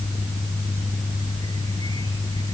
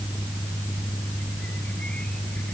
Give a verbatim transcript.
(no speech)